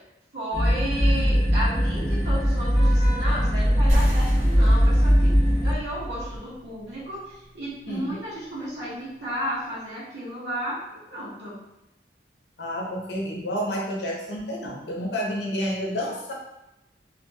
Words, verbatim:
Foi, além de todos os outros, disse que não, isso daí não vai dar certo, não. Mas só que ganhou o gosto do público e Uhum. muita gente começou a imitar, a fazer aquilo lá e pronto. Ah, porque igual o Michael Jackson não tem não, eu nunca vi ninguém ainda dançar